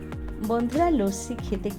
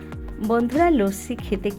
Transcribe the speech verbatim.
বন্ধুরা, লস্যি খেতে